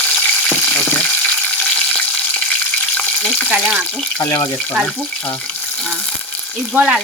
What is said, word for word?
okay next కళ్యామాకు కళ్యామాకు వేసుకోవాలి కలుపు ఇది గోలాలి